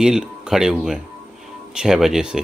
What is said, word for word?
ये खड़े हुए हैं छः बजे से।